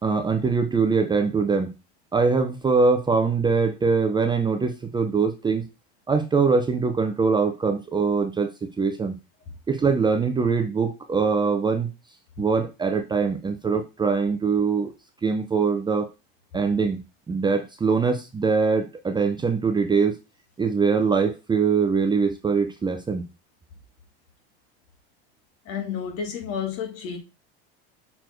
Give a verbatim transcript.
uh, until you truly attend to them. I have uh, found that uh, when I notice th- those things, I stop rushing to control outcomes or judge situations. It's like learning to read book uh, one word at a time instead of trying to skim for the ending. That slowness, that attention to details is where life uh, really whisper its lesson. And noticing also change